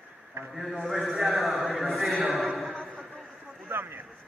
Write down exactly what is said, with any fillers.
Куда мне?